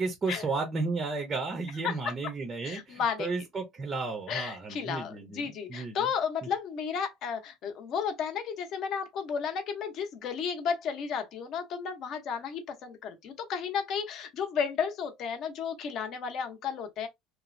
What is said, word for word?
इसको स्वाद नहीं आएगा, ये मानेगी नहीं, तो मानेगी। इसको खिलाओ। हाँ, जी, खिलाओ। जी, जी। जी, जी। जी, तो जी। मतलब मेरा अ अ, वो होता है ना कि जैसे मैंने आपको बोला ना कि मैं जिस गली एक बार चली जाती हूँ ना, तो मैं वहाँ जाना ही पसंद करती हूँ। तो कहीं न कहीं जो वेंडर्स होते हैं ना, जो खिलाने वाले अंकल होते हैं